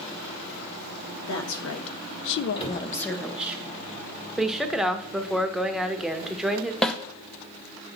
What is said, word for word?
That's right. She won't let him serve her. But he shook it off before going out again to join his